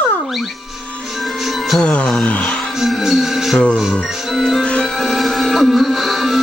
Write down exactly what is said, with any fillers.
Oh. Oh.